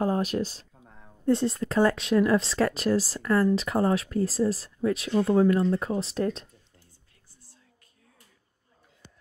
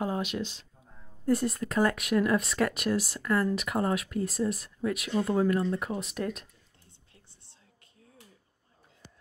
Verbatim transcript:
collages. This is the collection of sketches and collage pieces which all the women on the course did.